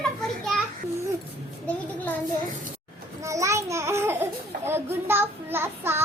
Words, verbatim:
இந்த வீட்டுக்குள்ள வந்து நல்லா இங்க குண்டா ஃபுல்லா